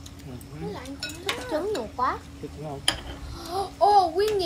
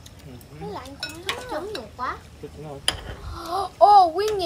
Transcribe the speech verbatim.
Trứng nhiều quá. Thịt ngon. Ô, Quyên